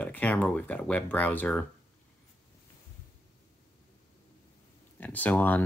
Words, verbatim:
got a camera, we've got a web browser, and so on.